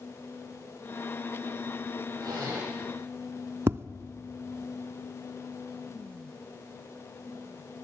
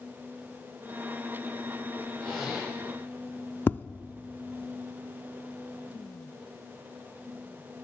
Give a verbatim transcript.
(no speech)